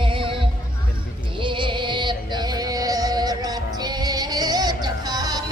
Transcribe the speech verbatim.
เป็นวิธี